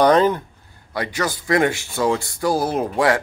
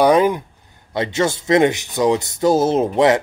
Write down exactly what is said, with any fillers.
I just finished, so it's still a little wet.